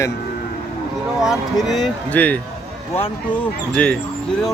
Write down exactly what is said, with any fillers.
zero one three G one two G zero